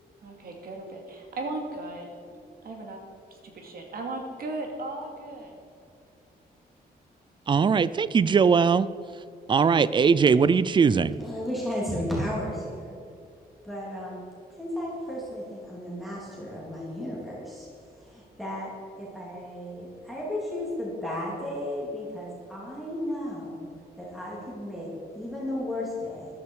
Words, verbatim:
Okay, good bit. I want good. I have enough stupid shit. I want good. Oh, good. All right. Thank you, Joelle. All right, A J, what are you choosing? Well, I wish I had some powers here. But um, since I personally think I'm the master of my universe, that if I, I ever choose the bad day because I know that I could make even the worst day